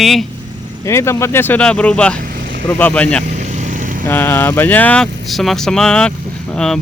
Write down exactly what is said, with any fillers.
Ini, ini tempatnya sudah berubah, berubah banyak. Nah, banyak semak-semak,